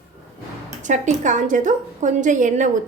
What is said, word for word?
சட்டி காஞ்சதும் கொஞ்சம் எண்ணெய் ஊற்றி